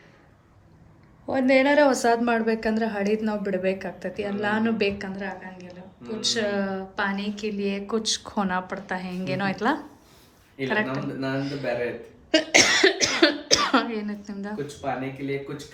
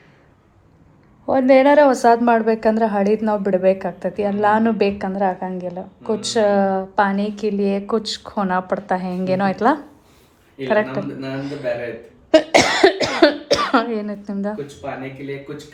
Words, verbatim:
ಒಂದೇನಾರ ಹೊಸಾದ್ ಮಾಡ್ಬೇಕಂದ್ರೆ ಹಳೀದ್ ನಾವು ಬಿಡ್ಬೇಕಾಗ್ತೈತಿ. ಎಲ್ಲಾನು ಬೇಕಂದ್ರೆ ಆಗಂಗಿಲ್ಲ. ಕುಚ್ ಪಾನಿ ಕಿಲಿಯೇ ಕುಚ್ ಖೋನಾ ಪಡ್ತಾ ಹೆಂಗೇನೋ ಐತ್ಲಾ. ಕರೆಕ್ಟ್. ಏನೈತಿ ನಿಮ್ದ? ಕುಚ್ ಪಾನಿ ಕಿಲಿಯೇ ಕುಚ್